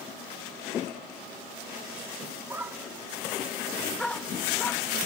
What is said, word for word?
(no speech)